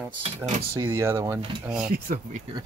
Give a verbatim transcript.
I don't see the other one. Uh, She's over here.